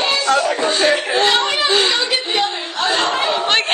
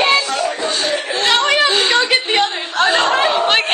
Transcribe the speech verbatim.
Now we have to go get the others.